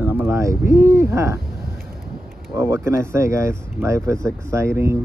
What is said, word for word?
And I'm alive. Yeehaw. Well, what can I say, guys? Life is exciting.